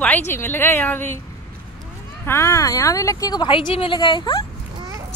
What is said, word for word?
भाई जी मिल गए यहाँ भी। हाँ यहाँ भी लक्की को भाई जी मिल गए। हाँ